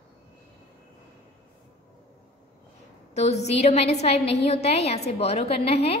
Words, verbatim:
तो zero minus five नहीं होता है, यहाँ से बोरो करना है।